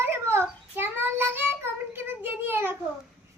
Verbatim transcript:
কেমন লাগে কমেন্ট করে জানিয়ে রাখো।